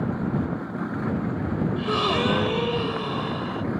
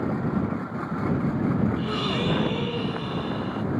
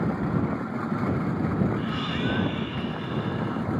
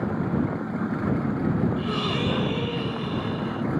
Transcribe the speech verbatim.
(no speech)